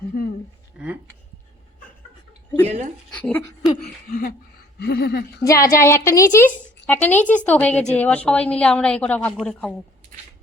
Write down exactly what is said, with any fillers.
যা যা একটা নিয়েছিস একটা নিয়েছিস তো হয়ে গেছে, এবার সবাই মিলে আমরা এ কটা ভাগ করে খাবো।